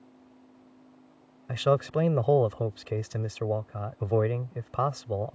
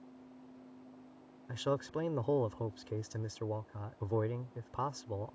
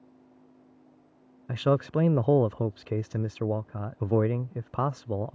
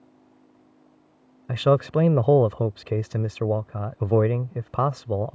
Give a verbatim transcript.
I shall explain the whole of Hope's case to Mister Walcott, avoiding, if possible,